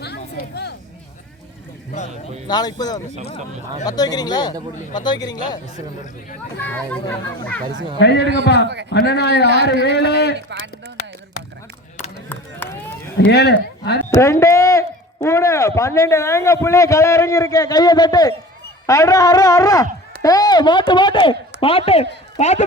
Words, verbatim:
நாளைக்கு இப்போதான் வந்து பத்த வைக்கிறீங்களா பத்த வைக்கிறீங்களா கையெடுங்கப்பா அண்ணனாயிரம் ஆறு ஏழு ஏழு ரெண்டு மூணு பன்னெண்டு வேங்க புள்ளைய களை இறங்கி இருக்கேன் கையை தட்டு அட்ரா அட்ரா அட்ரா ஏய் மாட்டு மாட்டு மாட்டு மாட்டு